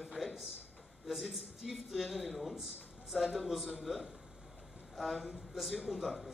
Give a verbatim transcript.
Reflex, der sitzt tief drinnen in uns, seit der Ursünde, ähm, dass wir undankbar sind.